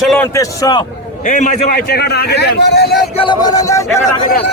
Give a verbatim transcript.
ষোলো তেইশশো এই মাঝে ভাই টাকাটা আগে দেন।